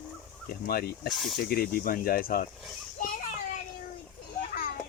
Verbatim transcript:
कि हमारी अच्छे से ग्रेवी बन जाए साथ।